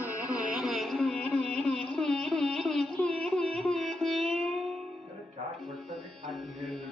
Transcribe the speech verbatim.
(no speech)